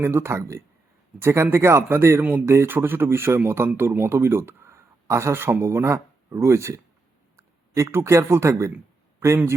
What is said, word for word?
কিন্তু থাকবে, যেখান থেকে আপনাদের মধ্যে ছোট ছোট বিষয়ে মতান্তর মতবিরোধ আসার সম্ভাবনা রয়েছে। একটু কেয়ারফুল থাকবেন। প্রেম